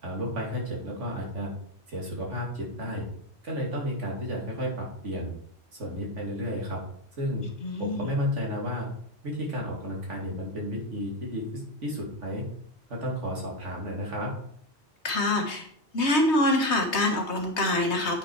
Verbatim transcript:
อ่าโรคภัยไข้เจ็บแล้วก็อาจจะเสียสุขภาพจิตได้ก็เลยต้องมีการที่จะค่อยๆปรับเปลี่ยนส่วนนี้ไปเรื่อยๆครับซึ่งอืผมก็ไม่มั่นใจนะว่าวิธีการออกกำลังกายเนี่ยมันเป็นวิธีที่ดีที่ที่สุดไหมก็ต้องขอสอบถามหน่อยนะครับค่ะแน่นอนค่ะการออกกำลังกายนะคะ